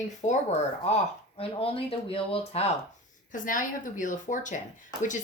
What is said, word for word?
forward. Oh, and only the wheel will tell. Because now you have the Wheel of Fortune, which is